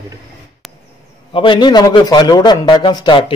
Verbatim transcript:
അപ്പോൾ ഇനി നമുക്ക് ഫലൂഡ ഉണ്ടാക്കാൻ സ്റ്റാർട്ട്